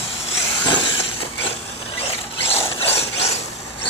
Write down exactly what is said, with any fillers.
(no speech)